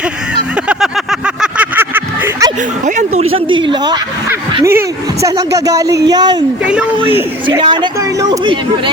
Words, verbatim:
Ay, ay, ang tulis ang dila. Mi, saan ang gagaling yan? Kay Louie. Si Nanay.